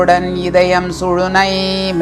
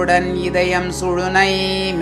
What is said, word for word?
உடன் இதயம் சுழுனை